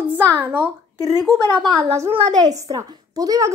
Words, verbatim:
Zano che recupera palla sulla destra, poteva